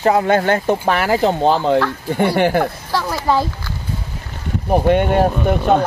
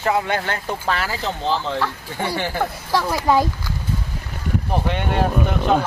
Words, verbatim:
cho lên lên top ba nó cho mỏ mời tóc lại đấy một cái tôi cho